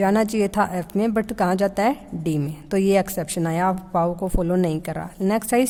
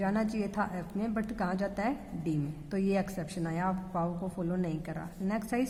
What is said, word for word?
जाना चाहिए था एफ में बट कहाँ जाता है डी में, तो ये एक्सेप्शन आया, आप वाव को फॉलो नहीं करा। नेक्स्ट है